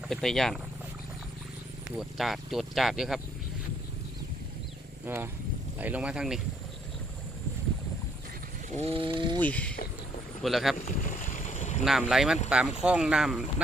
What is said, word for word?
เป็นตะย่านจวดจาดจวดจาดด้วยครับไหลลงมาทางนี้โอ้ยหมดแล้วครับน้ำไหลมันตามคลองน้ำ